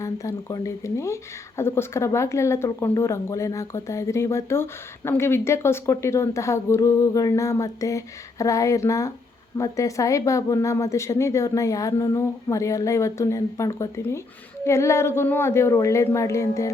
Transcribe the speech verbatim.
ಅಂತ ಅಂದ್ಕೊಂಡಿದ್ದೀನಿ. ಅದಕ್ಕೋಸ್ಕರ ಬಾಗಿಲೆಲ್ಲ ತೊಳ್ಕೊಂಡು ರಂಗೋಲಿನ ಹಾಕೋತಾ ಇದ್ದೀನಿ. ಇವತ್ತು ನಮಗೆ ವಿದ್ಯೆ ಕಲಿಸ್ಕೊಟ್ಟಿರುವಂತಹ ಗುರುಗಳನ್ನ ಮತ್ತು ರಾಯರನ್ನ ಮತ್ತು ಸಾಯಿಬಾಬನ್ನ ಮತ್ತು ಶನಿ ದೇವ್ರನ್ನ ಯಾರನ್ನೂ ಮರೆಯೋಲ್ಲ. ಇವತ್ತು ನೆನ್ಪು ಮಾಡ್ಕೋತೀವಿ. ಎಲ್ಲರಿಗೂ ಆ ದೇವ್ರು ಒಳ್ಳೇದು ಮಾಡಲಿ ಅಂತ ಹೇಳಿ